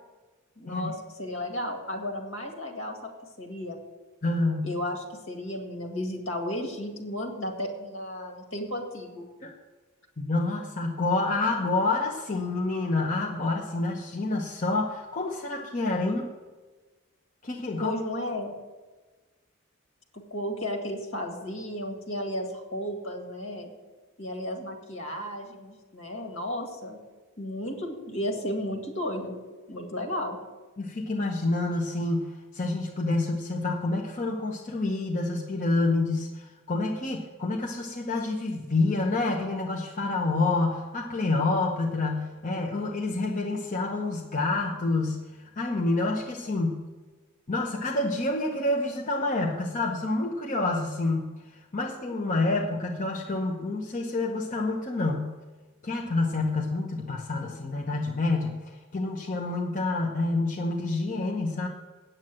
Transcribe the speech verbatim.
Nossa, que seria legal. Agora, mais legal, sabe o que seria? Ah, Eu acho que seria, menina, visitar o Egito no, an- na te- na- no tempo antigo. nossa, agora, agora sim, menina. Agora sim, imagina só. Como será que era, hein? Que, que, Pois como... não é? Tipo, o que era que eles faziam, tinha ali as roupas, né? Tinha ali as maquiagens, né? Nossa, muito, ia ser muito doido, muito legal. Eu fico imaginando assim, se a gente pudesse observar como é que foram construídas as pirâmides, como é que, como é que a sociedade vivia, né? Aquele negócio de Faraó, a Cleópatra, é, o- eles reverenciavam os gatos. Ai, menina, eu acho que assim, nossa, cada dia eu ia querer visitar uma época, sabe? Sou muito curiosa, assim. Mas tem uma época que eu acho que eu não sei se eu ia gostar muito, não. Que é aquelas épocas muito do passado, assim, da Idade Média, que não tinha muita, eh, não tinha muita higiene, sabe?